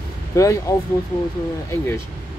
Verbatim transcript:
Vielleicht auch nur so, so Englisch.